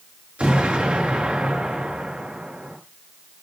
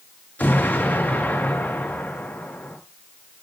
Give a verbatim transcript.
(no speech)